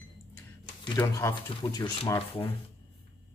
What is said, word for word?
You don't have to put your smartphone